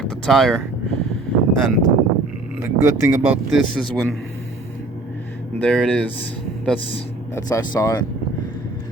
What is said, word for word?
at the tire. And the good thing about this is when there it is. That's that's I saw it.